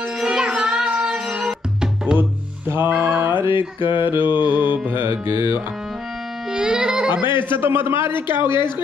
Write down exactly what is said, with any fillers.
उद्धार करो भगवान। अबे इससे तो मत मार, ये क्या हो गया इसको?